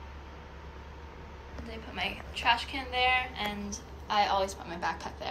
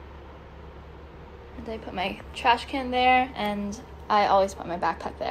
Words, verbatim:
And I put my trash can there, and I always put my backpack there.